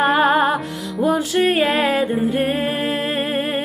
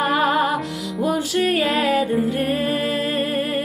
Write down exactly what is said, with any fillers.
łączy jeden rytm.